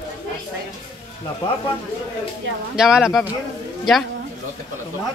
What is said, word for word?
La papa. Ya va la papa. Ya.